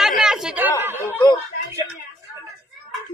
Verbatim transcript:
Ana, si Jama.